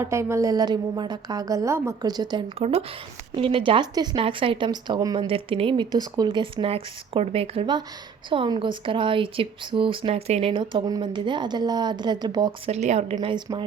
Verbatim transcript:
ಆ ಟೈಮಲ್ಲೆಲ್ಲ ರಿಮೂವ್ ಮಾಡೋಕ್ಕಾಗಲ್ಲ ಮಕ್ಕಳ ಜೊತೆ ಅಂದ್ಕೊಂಡು ಇನ್ನು ಜಾಸ್ತಿ ಸ್ನ್ಯಾಕ್ಸ್ ಐಟಮ್ಸ್ ತೊಗೊಂಬಂದಿರ್ತೀನಿ. ಮಿತ್ತು ಸ್ಕೂಲ್ಗೆ ಸ್ನ್ಯಾಕ್ಸ್ ಕೊಡಬೇಕಲ್ವ, ಸೊ ಅವನಿಗೋಸ್ಕರ ಈ ಚಿಪ್ಸು ಸ್ನ್ಯಾಕ್ಸ್ ಏನೇನೋ ತೊಗೊಂಡು ಬಂದಿದೆ, ಅದೆಲ್ಲ ಅದರದ್ರ ಬಾಕ್ಸಲ್ಲಿ ಆರ್ಗನೈಸ್ ಮಾಡಿ